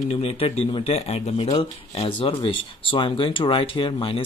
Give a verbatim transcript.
numerator denominator at the middle as your wish. So I'm going to write here minus